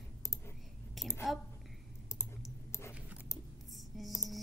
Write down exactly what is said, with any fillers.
came up.